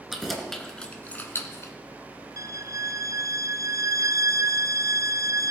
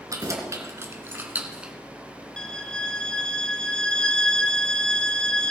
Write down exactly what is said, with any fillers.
(no speech)